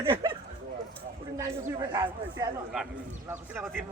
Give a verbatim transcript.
คุณนายจะพี่ไปถ่ายเสียหรอเราก็ที่เราก็ทิ้ง